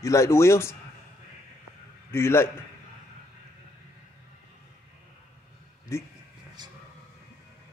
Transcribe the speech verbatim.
You like the wheels? Do you like... Do,